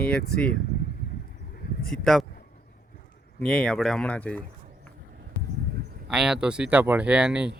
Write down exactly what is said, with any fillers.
એક સી સીતા ન્યાય આપણે હમણાં જઈએ. અહીંયા તો સીતાફળ હે નહીં,